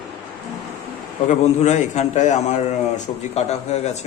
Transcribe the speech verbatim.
ওকে বন্ধুরা, এখানটায় আমার সবজি কাটা হয়ে গেছে।